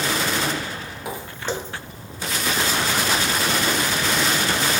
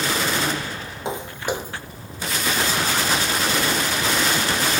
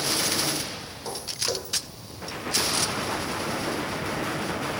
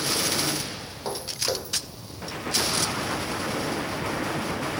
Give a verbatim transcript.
(no speech)